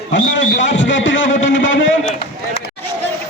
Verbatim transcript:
అందరూ గ్లాప్స్ గట్టిగా కొట్టండి బాబు.